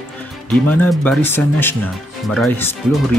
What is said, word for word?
di mana Barisan Nasional meraih sepuluh